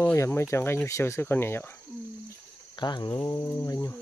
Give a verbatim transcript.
Ôi, giờ mới chọn cái nhu sơ sơ con này ạ. Cá hàng nó bao nhiêu.